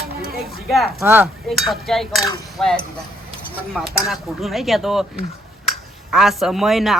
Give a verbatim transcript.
એક જીગા હા એક સચ્ચાઈ કહું વાયા જીગા મને માતાના ખોટું નહીં કહેતો આ સમય ના